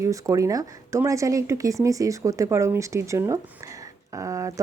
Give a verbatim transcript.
Use করি না, তোমরা চাইলে একটু কিশমিশ ইউজ করতে পারো মিষ্টির জন্য।